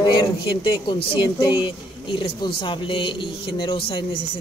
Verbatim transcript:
Ver gente consciente y responsable y generosa en ese sentido.